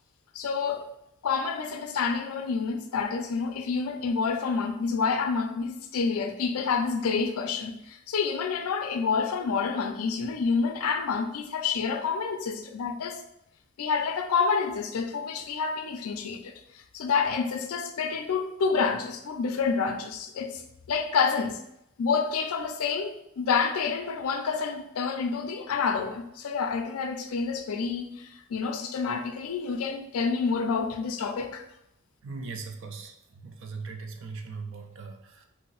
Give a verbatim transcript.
So common misunderstanding among humans, that is, you know, if human evolved from monkeys, why are monkeys still here? People have this grave question. So human did not evolve from modern monkeys. You know, human and monkeys have share a common ancestor. That is, we had like a common ancestor through which we have been differentiated. So that ancestor split into two branches, two different branches. It's like cousins. Both came from the same grandparent, but one cousin turned into the another one. So yeah, I think I've explained this very, you know, systematically. You can tell me more about this topic. Mm, yes, of course. It was a great explanation about uh,